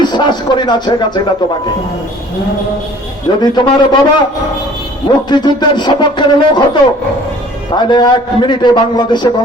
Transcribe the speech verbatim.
বিশ্বাস করি না শেখ হাসিনা তোমাকে। যদি তোমার বাবা মুক্তিযুদ্ধের সপক্ষের লোক হতো তাহলে এক মিনিটে বাংলাদেশে